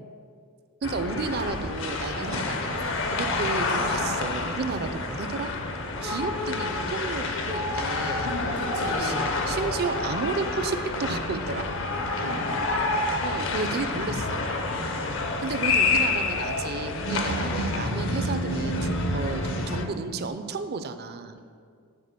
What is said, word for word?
그러니까 우리나라도 그리고 봤어. 우리나라도 그러더라. 기업들이 심지어 아무리 풀십빅도 하고 있더라. 그게 되게 놀랐어. 근데 그래도 우리나라는 아직 우리나라는 라면 회사들이 정부 눈치 엄청 보잖아.